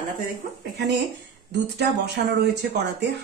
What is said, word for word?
রান্নাটা দেখুন, এখানে দুধটা বসানো রয়েছে কড়াতে।